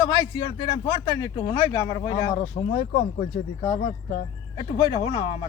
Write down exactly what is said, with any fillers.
ভাই সিওর তেরাম ফরতানি একটু হনাইবে আমার ভাইরা আমার সময় কম কইছে দি কারবারটা একটু ভাইরা হনাও আমার